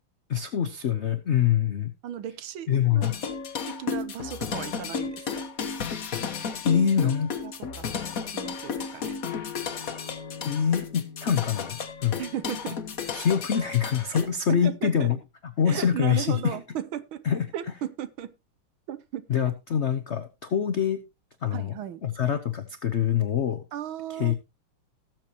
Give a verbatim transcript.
え、そうっすよね。うんうん。あの、歴史え、でも的な場所とかは行かないんですか？ええ、なんあ、そっか。なんていうんですかね。ええ、行ったんかな？うん。記憶にないかな。そそれ言ってても面白くなないし。るほど。で、あとなんか、陶芸あの、はいはい。お皿とか作るのを、ああ。け